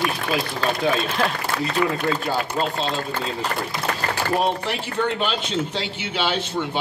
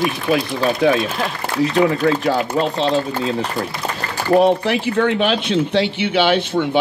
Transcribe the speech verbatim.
places, I'll tell you. He's doing a great job. Well thought of in the industry. Well, thank you very much, and thank you guys for inviting